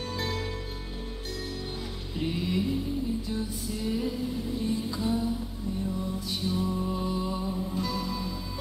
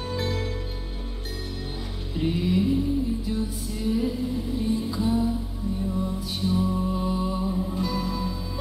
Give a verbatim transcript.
Придет серенька и волчок.